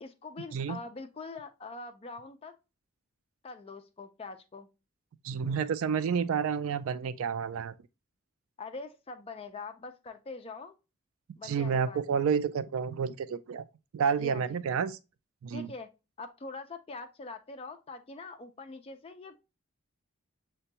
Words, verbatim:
इसको भी जी अ, बिल्कुल ब्राउन तक तल लो इसको, प्याज को। जी, मैं तो समझ ही नहीं पा रहा हूँ यहाँ बनने क्या वाला है। अरे सब बनेगा, आप बस करते जाओ, बन जी मैं जाएगा आपको फॉलो ही तो कर रहा हूँ, बोलते रहिए आप। हाँ डाल जी, दिया हाँ मैंने जी। प्याज। जी। ठीक है। अब थोड़ा सा प्याज चलाते रहो ताकि ना ऊपर नीचे से ये